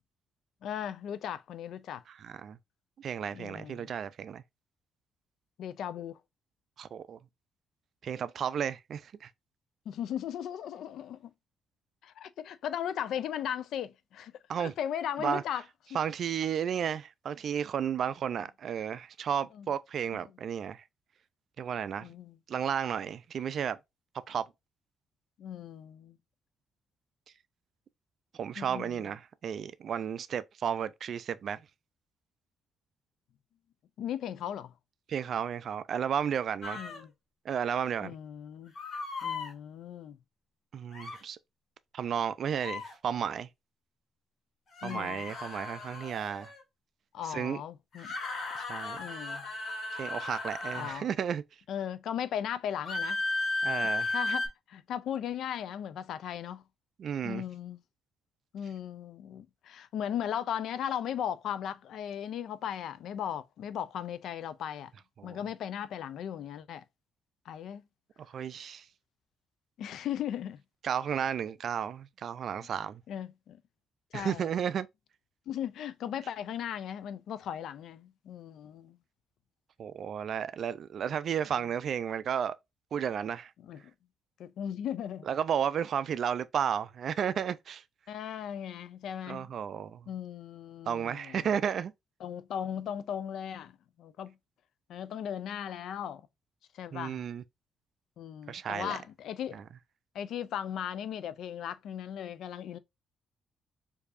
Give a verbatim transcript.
อ่ารู้จักคนนี้รู้จักอ่าเพลงอะไรเพอืลงอะไรพี่รู้จักมจากเพลงอะไรเดจาวู โหเพลงท็อปท็อปเลย ก็ต้องรู้จักเพลงที่มันดังสิ เอ้า เพลงไม่ดังไม่บางรู้จักบางทีนี่ไงบางทีคนบางคนอ่ะเออชอบอืมพวกเพลงแบบไอ้นี่ไงเรียกว่าอะไรนะอืมล่างๆหน่อยที่ไม่ใช่แบบท็อปท็อปอืมผมชอบไอ้นี่นะไอ้ one step forward three step back นี่เพลงเขาเหรอเพลงเขาเพลงเขาอัลบั้มเดียวกันมั้งอืมเอออัลบั้มเดียวอืกันมอืมอืมทำนองไม่ใช่ดิความหมายคอืมวามหมายความหมายค่อนข้างที่จะอ๋อซึ้งอืมใช่อืมเพลงอกหักแหละเออ อ๋อเออก็ไม่ไปหน้าไปหลังอะนะ เอถ้าอถ้าพูดง่ายๆอะเหมือนภาษาไทยเนาะอืมอืมอืมเหมือนเหมือนเราตอนเนี้ยถ้าเราไม่บอกความรักไอ้นี่เขาไปอ่ะไม่บอกไม่บอกความในใจเราไปอ่ะโมันก็ไม่ไปหน้าไปหลังก็อยู่อย่างนี้ยแหละไอ้เอ้ย โอ้ย ก้าวข้างหน้าหนึ่งก้าวก้าวข้างหลังสาม เออใช่ ก็ไม่ไปข้างหน้าไงมันต้องถอยหลังไงอืมโหแล้วแล้วแล้วถ้าพี่ไปฟังเนื้อเพลงมันก็พูดอย่างนั้นนะมันก็ แล้วก็บอกว่าเป็นความผิดเราหรือเปล่า อ่าไงใช่ไหมโอ้โหอืตรงไหม มตรงตรงตรงตรงเลยอ่ะมันก็เออต้องเดินหน้าแล้วใช่ อืป่ะมอืมก็แต่ว่าใช่แหละไอ้ที่อ่าไอ้ที่ฟังมานี่มีแต่เพลงรักทั้งนั้นเลยกำลังอิน